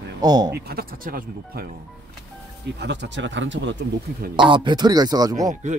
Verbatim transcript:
어. 이 바닥 자체가 좀 높아요. 이 바닥 자체가 다른 차보다 좀 높은 편이에요. 아, 배터리가 있어가지고? 네, 그래서